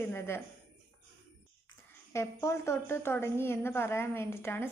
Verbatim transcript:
എപ്പോൾ തൊട്ട് തുടങ്ങി എന്ന് പറയാൻ വേണ്ടിയിട്ടാണ്